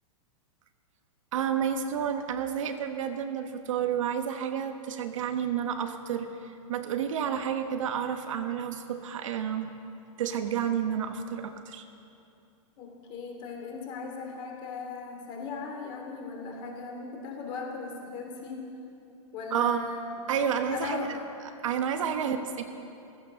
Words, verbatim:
آه ميسون، أنا زهقت بجد من الفطار وعايزة حاجة تشجعني إن أنا أفطر. ما تقوليلي على حاجة كده أعرف أعملها الصبح، آه، تشجعني إن أنا أفطر أكتر. اوكي، طيب انت عايزة حاجة سريعة يعني، ولا حاجة ممكن تاخد وقت بس هيلثي، ولا اه، أيوة، أنا عايزة حاجة. انا أنا عايزة حاجة هيلثي.